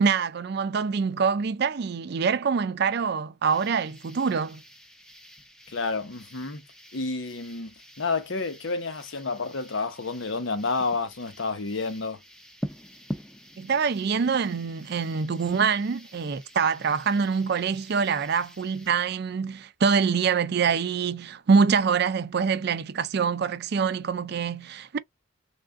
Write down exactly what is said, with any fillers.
nada, con un montón de incógnitas y, y ver cómo encaro ahora el futuro. Claro. Ujú. Y mm, nada, ¿qué, qué venías haciendo aparte del trabajo? ¿Dónde, dónde andabas? ¿Dónde estabas viviendo? Estaba viviendo en, en Tucumán, eh, estaba trabajando en un colegio, la verdad, full time, todo el día metida ahí, muchas horas después de planificación, corrección y como que